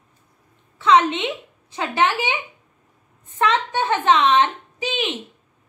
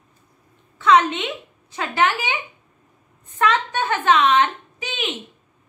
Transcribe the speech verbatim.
खाली छड्डांगे सत्त हज़ार तीह।